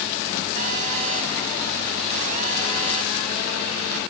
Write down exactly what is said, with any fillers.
(no speech)